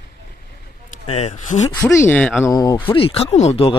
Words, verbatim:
えー、ふ古いね、あのー、古い過去の動画